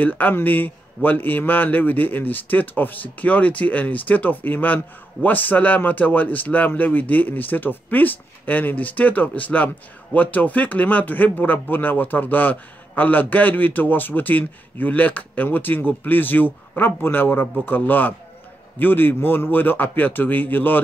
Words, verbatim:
الأمن والإيمان لويدي in the state of security and in the state of Iman, والسلامة والإسلام لويدي in the state of peace and in the state of Islam. والتوفيق لما تحب ربنا وترضى. Allah guide we towards waiting you like and waiting go please you. ربنا وربك الله. You the moon will appear to me, your Lord